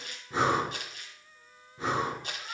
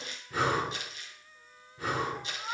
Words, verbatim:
(no speech)